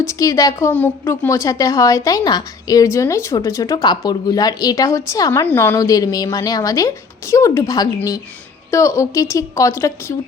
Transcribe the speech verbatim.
পুচকির দেখো মুখটুক মোছাতে হয়, তাই না? এর জন্যই ছোট ছোট কাপড়গুলো। আর এটা হচ্ছে আমার ননদের মেয়ে, মানে আমাদের কিউট ভাগ্নি। তো ওকে ঠিক কতটা কিউট